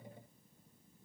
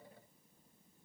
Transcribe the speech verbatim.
(no speech)